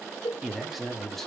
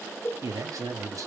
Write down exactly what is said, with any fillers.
Iraq, ladies